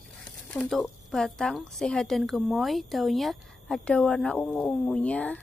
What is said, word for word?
Untuk batang sehat dan gemoy, daunnya ada warna ungu-ungunya.